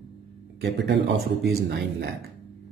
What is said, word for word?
capital of rupees nine lakh.